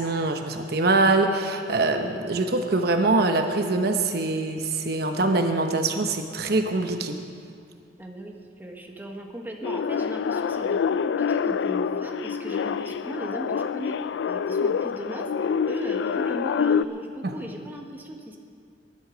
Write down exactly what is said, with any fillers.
je me sentais mal. Euh, je trouve que vraiment la prise de masse, c'est, c'est, en termes d'alimentation, c'est très compliqué. Ah bah oui, je, je te rejoins complètement. En fait, j'ai l'impression que c'est vraiment compliqué pour les femmes parce que j'ai l'impression que les hommes que je connais, euh, qui sont en prise de masse, eux, euh, ils mangent, ils mangent beaucoup et j'ai pas l'impression qu'ils